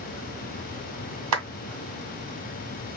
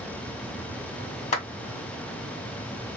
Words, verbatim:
(no speech)